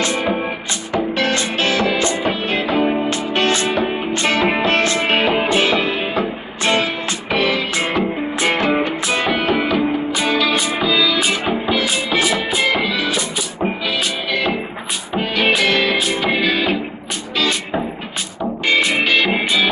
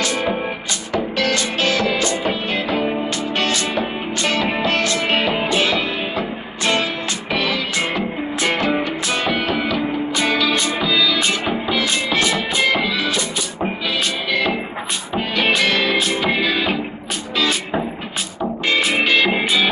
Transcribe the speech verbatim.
(no speech)